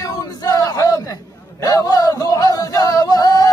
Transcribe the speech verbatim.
ونزاحم